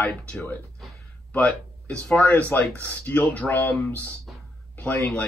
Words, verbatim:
to it. But as far as like steel drums, playing like